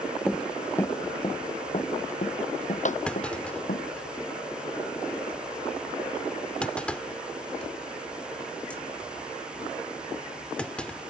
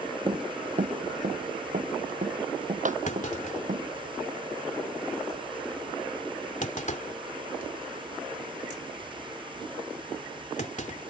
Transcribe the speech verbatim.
(no speech)